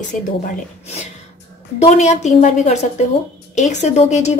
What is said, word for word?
इसे दो बार लें। दो नहीं आप तीन बार भी कर सकते हो। एक से दो केजी